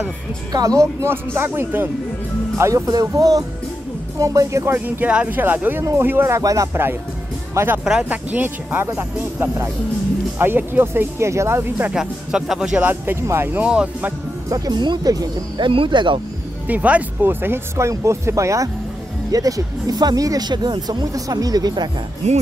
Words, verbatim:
Um calor, nossa, não tá aguentando. Aí eu falei, eu vou tomar um banho aqui com a Corguinho, que é água gelada. Eu ia no Rio Araguaia, na praia. Mas a praia tá quente, a água tá quente da praia. Aí aqui eu sei que é gelado, eu vim pra cá. Só que tava gelado até demais. Nossa, mas só que é muita gente, é muito legal. Tem vários postos, a gente escolhe um posto pra você banhar e é deixa. E família chegando, são muitas famílias que vêm pra cá. Muito.